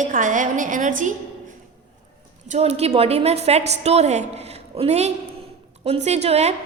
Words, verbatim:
खाया है उन्हें एनर्जी, जो उनकी बॉडी में फैट स्टोर है उन्हें उनसे जो है